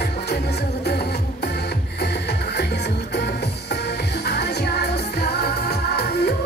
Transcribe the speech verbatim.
(no speech)